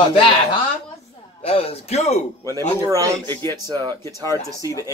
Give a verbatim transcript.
That, huh? That was goo. When they move around, face. it gets uh, gets hard yeah, to see the